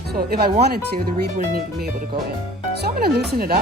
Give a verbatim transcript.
So if I wanted to, the reed wouldn't even be able to go in. So I'm going to loosen it up.